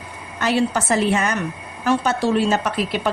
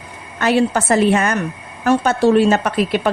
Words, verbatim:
Ayon pa sa liham, ang patuloy na pakikipag